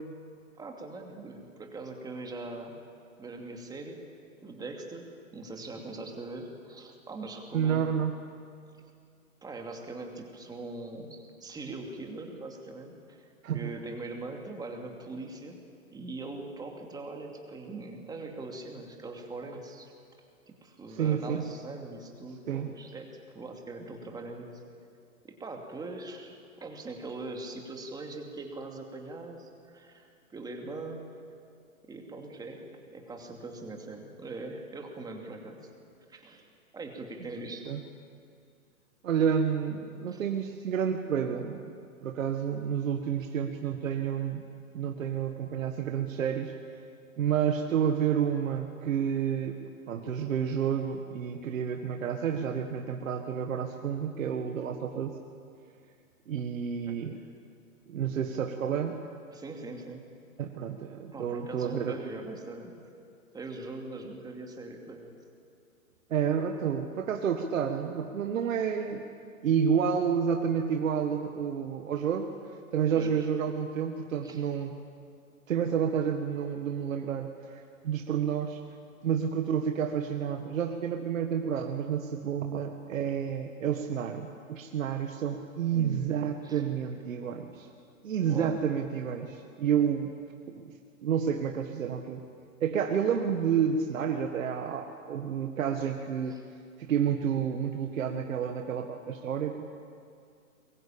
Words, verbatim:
Ah, também. Olha, por acaso acabei já de ver a minha série, o Dexter. Não sei se já começaste a ver. Ah, mas Não, recomendo. não. Pá, é basicamente tipo sou um serial killer, basicamente, que tem uma irmã que trabalha na polícia e ele próprio trabalha tipo em. Estás a ver aquelas cenas, aquelas forenses, tipo da Sim, análise de sim, sangue, isso tudo, sim. pronto. É tipo, basicamente ele trabalha nisso. E pá, depois, vamos ter aquelas situações em que é quase apanhado pela irmã e pronto, é. É quase sempre assim a série. É, eu recomendo por acaso. Ah, e tu o que é que tens visto? Sim. Olha, hum, não tenho visto assim grande coisa. Por acaso, nos últimos tempos não tenho, não tenho acompanhado assim grandes séries, mas estou a ver uma que, pronto, eu joguei o jogo e queria ver como é que era a série, já vi a primeira temporada, estou a ver agora a segunda, que é o The Last of Us, e não sei se sabes qual é. Sim, sim, sim. É, pronto, Pá, por estou estou a acaso nunca vi, ver. honestamente. Sei o jogo, mas nunca vi a série, por acaso. É, então, por acaso estou a gostar. Não, não é igual, exatamente igual ao, ao jogo. Também já joguei o jogo há algum tempo, portanto não tenho essa vantagem de, não, de me lembrar dos pormenores. Mas o que eu estou a ficar fascinado, já fiquei na primeira temporada, mas na segunda é, é o cenário. Os cenários são exatamente iguais. Exatamente Uau. iguais. E eu não sei como é que eles fizeram aquilo. É que há- eu lembro de, de cenários, até há, houve casos em que fiquei muito, muito bloqueado naquela, naquela parte da história.